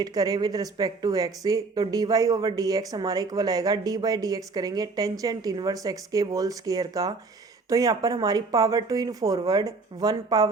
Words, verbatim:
करें with respect to x से, तो D Y over D x हमारा इक्वल आएगा डी बाई डी एक्स करेंगे टेंजेंट इनवर्स एक्स के होल स्क्वायर का, तो यहाँ पर हमारी power to in forward one power